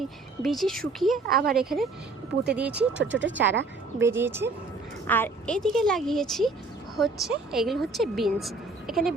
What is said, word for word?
বীজ শুকিয়ে আবার এখানে পুঁতে দিয়েছি, ছোট ছোট চারা বেরিয়েছে। আর এদিকে লাগিয়েছি হচ্ছে এগুলো হচ্ছে বিনস। এখানে